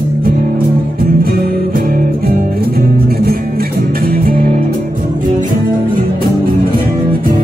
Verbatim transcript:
(no speech)